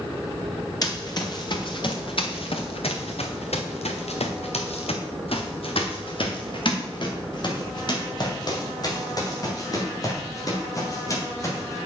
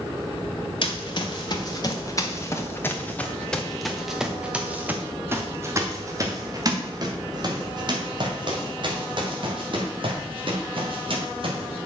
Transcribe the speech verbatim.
(no speech)